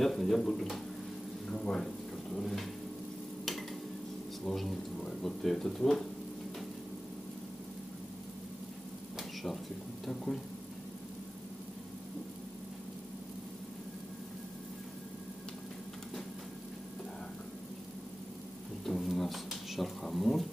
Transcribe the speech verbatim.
Я буду говорить, которые сложные бывают. Вот этот вот шарфик вот такой. Так. Это у нас шарфамуль.